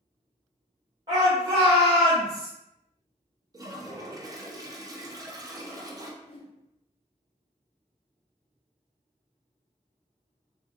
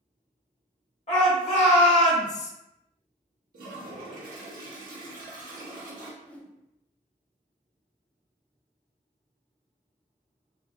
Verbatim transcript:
Advance!